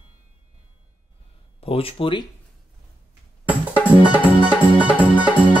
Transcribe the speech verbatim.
Bhojpuri.